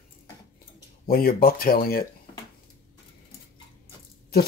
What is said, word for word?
when you're bucktailing it.